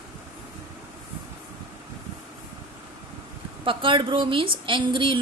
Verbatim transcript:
Pakad bro means angry